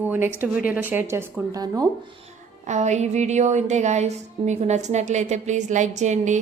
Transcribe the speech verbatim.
Next వీడియోలో share చేసుకుంటాను. ఈ వీడియో ఇంతే గాయ్స్. మీకు నచ్చినట్లయితే ప్లీజ్ లైక్ చేయండి.